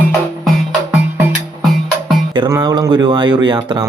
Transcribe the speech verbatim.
എറണാകുളം ഗുരുവായൂർ യാത്ര